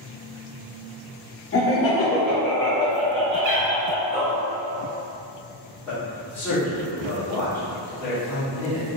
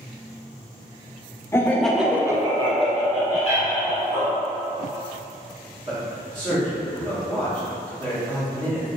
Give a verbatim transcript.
Sir, don't watch. They're on the minute.